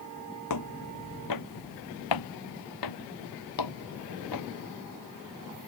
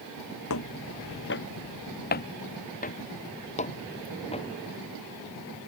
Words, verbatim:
(no speech)